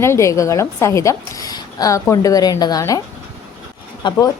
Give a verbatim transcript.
Original രേഖകളും സഹിതം കൊണ്ടുവരേണ്ടതാണ്. അപ്പോൾ